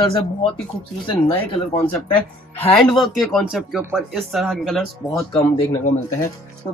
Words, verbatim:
से बहुत ही खूबसूरत से नए कलर कॉन्सेप्ट है, हैंडवर्क के कॉन्सेप्ट के ऊपर इस तरह के कलर्स बहुत कम देखने को मिलते हैं।